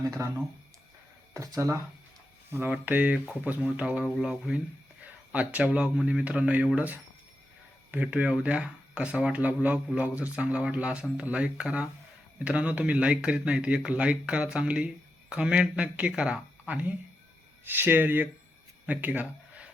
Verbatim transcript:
मित्रांनो, तर चला, मला वाटतंय खूपच मोठा व्लॉग होईल. आजच्या व्लॉगमध्ये मित्रांनो एवढंच. भेटूया उद्या. कसा वाटला व्लॉग व्लॉग जर चांगला वाटला असेल तर लाईक करा मित्रांनो. तुम्ही लाईक करीत नाही तर एक लाईक करा, चांगली कमेंट नक्की करा आणि शेअर एक नक्की करा.